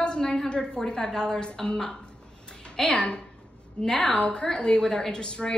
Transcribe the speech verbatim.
two thousand nine hundred forty-five dollars a month. And now, currently with our interest rate